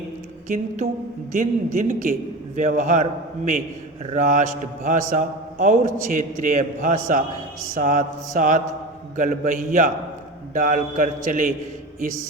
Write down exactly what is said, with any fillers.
किंतु दिन दिन के व्यवहार में राष्ट्रभाषा और क्षेत्रीय भाषा साथ साथ गलबहिया डालकर चले। इससे